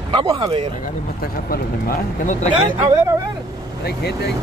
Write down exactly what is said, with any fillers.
Vamos a ver. Hágale más acá para los demás. Que no trae gente. A ver, a ver. Trae gente ahí.